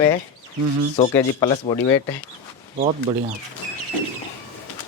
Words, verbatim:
है, सौ के जी प्लस बॉडी वेट है। बहुत बढ़िया।